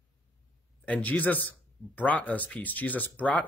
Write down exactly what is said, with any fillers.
And Jesus brought us peace. Jesus brought